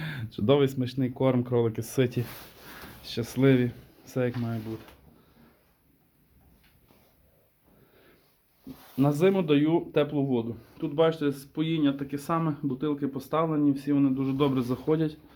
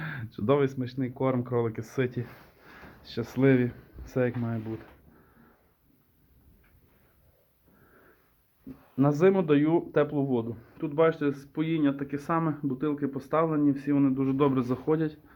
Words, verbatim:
Чудовий смачний корм, кролики ситі, щасливі, все як має бути. На зиму даю теплу воду. Тут, бачите, споїння таке саме, бутилки поставлені, всі вони дуже добре заходять.